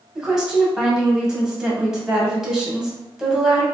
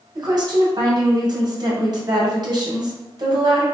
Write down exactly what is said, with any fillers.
The question of binding leads incidentally to that of additions, though the latter